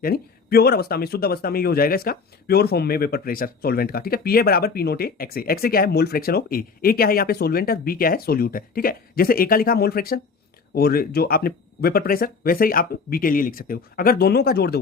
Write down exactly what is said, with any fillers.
यानी प्योर अवस्था में, शुद्ध अवस्था में ये हो जाएगा इसका प्योर फॉर्म में वेपर प्रेशर सॉल्वेंट का, ठीक है। पी ए बराबर पी नोट ए एक्स ए, एक्स ए क्या है मोल फ्रैक्शन ऑफ ए, ए क्या है यहाँ पे सॉल्वेंट है, बी क्या है सोल्यूट है, ठीक है। जैसे ए का लिखा मोल फ्रैक्शन और जो आपने वेपर प्रेशर, वैसे ही आप बी के लिए लिख सकते हो। अगर दोनों का जोड़ दो